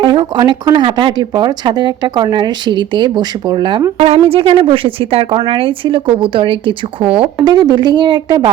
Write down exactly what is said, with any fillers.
যাই হোক, অনেকক্ষণ হাঁটাহাঁটির পর ছাদের একটা কর্নারের সিঁড়িতে বসে পড়লাম। আর আমি যেখানে বসেছি তার কর্নারেই ছিল কবুতরের কিছু খোপ। আমাদের বিল্ডিং এর একটা